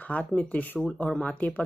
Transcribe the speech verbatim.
हाथ में त्रिशूल और माथे पर